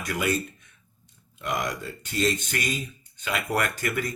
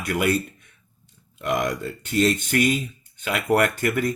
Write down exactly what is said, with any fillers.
modulate uh, the T H C psychoactivity.